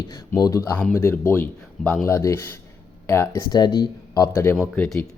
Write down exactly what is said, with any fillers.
মওদুদ আহমেদের বই Bangladesh study of the Democratic